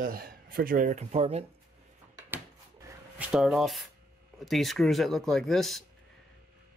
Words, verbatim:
The refrigerator compartment. Start off with these screws that look like this.